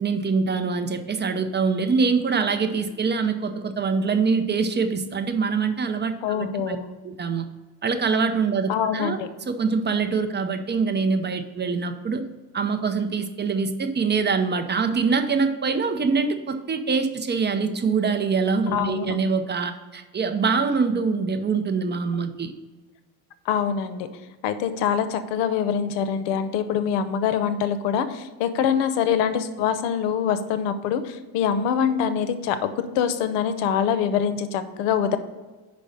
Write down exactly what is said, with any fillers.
నేను తింటాను అని చెప్పేసి అడుగుతా ఉండేది. నేను కూడా అలాగే తీసుకెళ్ళి ఆమెకు కొత్త కొత్త వంటలన్నీ టేస్ట్ చేపిస్తా అంటే మనమంటే అలవాటు కాబట్టి ఓహో! బయట తింటాము. వాళ్ళకి అలవాటు ఉండదు కదా! అవునండి. సో, కొంచెం పల్లెటూరు కాబట్టి ఇంక నేను బయటికి వెళ్ళినప్పుడు అమ్మ కోసం తీసుకెళ్ళివిస్తే తినేదనమాట. ఆమె తిన్నా తినకపోయినా ఇంకేంటంటే కొత్తయి టేస్ట్ చేయాలి, చూడాలి ఎలా ఉన్నాయి అవును. అనే ఒక య భావన ఉంటూ ఉండే ఉంటుంది మా అమ్మకి. అవునండి. అయితే చాలా చక్కగా వివరించారండి. అంటే ఇప్పుడు మీ అమ్మగారి వంటలు కూడా ఎక్కడన్నా సరే ఇలాంటి సువాసనలు వస్తున్నప్పుడు మీ అమ్మ వంట అనేది చ గుర్తొస్తుందని చాలా వివరించి చక్కగా ఉదా